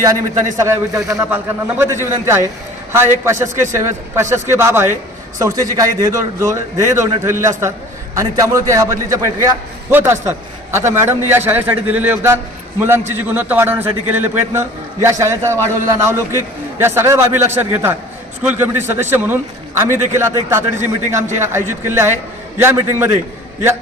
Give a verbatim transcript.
या निमित्ताने सगळ्या विद्यार्थ्यांना पालकांना नम्रतेची विनंती आहे। हा एक प्रशासकीय सेवे प्रशासकीय बाब आहे। संस्थेची काही ध्येय ध्येय धोरणं ठरलेली असतात आणि त्यामुळे ते ह्या बदलीच्या प्रक्रिया होत असतात। आता मॅडमनी या शाळेसाठी दिलेले योगदान, मुलांची जी गुणवत्ता वाढवण्यासाठी केलेले प्रयत्न, या शाळेचा वाढवलेला नावलौकिक, या सगळ्या बाबी लक्षात घेता स्कूल कमिटी सदस्य म्हणून आम्ही देखील आता एक तातडीची मीटिंग आमची आयोजित केली आहे। या मीटिंगमध्ये या